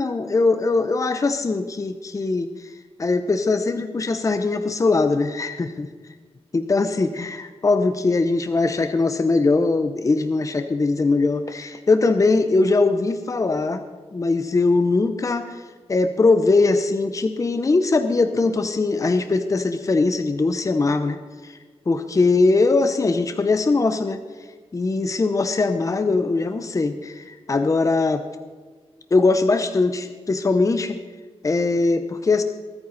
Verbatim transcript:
Não, eu, eu, eu acho assim que, que a pessoa sempre puxa a sardinha pro seu lado, né? Então, assim, óbvio que a gente vai achar que o nosso é melhor, eles vão achar que o deles é melhor. Eu também, eu já ouvi falar, mas eu nunca é, provei assim, tipo, e nem sabia tanto assim a respeito dessa diferença de doce e amargo, né? Porque eu, assim, a gente conhece o nosso, né? E se o nosso é amargo, eu já não sei. Agora, eu gosto bastante, principalmente é, porque